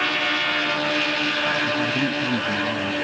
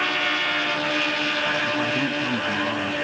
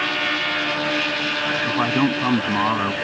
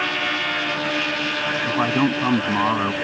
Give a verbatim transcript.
If I don't come tomorrow,